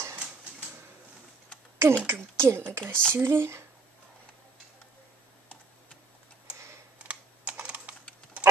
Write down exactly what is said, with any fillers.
Gonna go get my guy suited.